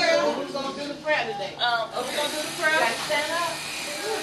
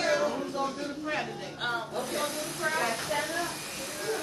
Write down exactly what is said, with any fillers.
We're going to do the prayer today. Um, okay. We're going to do the prayer. You got to stand up.